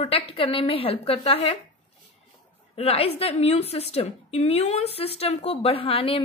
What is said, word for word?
Protect करने में help करता है। Rise the immune system, immune system को बढ़ाने